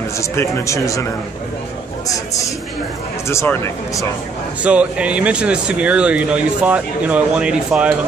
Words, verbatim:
It's just picking and choosing, and it's, it's, it's disheartening. So, so, and you mentioned this to me earlier. You know, you fought, you know, at one eighty-five. And